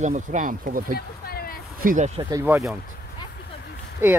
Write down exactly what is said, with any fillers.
Most rám fog, hogy fizessek egy vagyont.